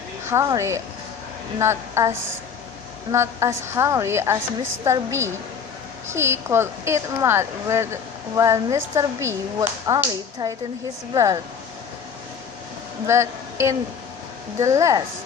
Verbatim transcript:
Harry, not as not as Harry as Mister B. He could eat mud while Mister B would only tighten his belt. But in the last